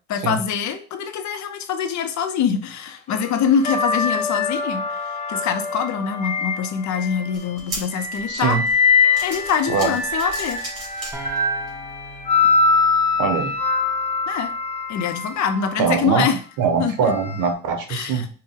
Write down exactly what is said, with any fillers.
Vai Sim. fazer quando ele quiser realmente fazer dinheiro sozinho. Mas enquanto ele não quer fazer dinheiro sozinho, que os caras cobram, né, uma, uma porcentagem ali do, do processo que ele tá, Sim. ele tá de volante sem o A P. Olha aí. É, ele é advogado, não dá pra dizer que não é. É uma forma, na prática sim.